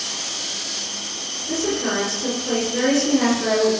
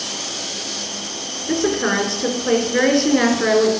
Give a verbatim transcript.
This occurrence took place very soon after I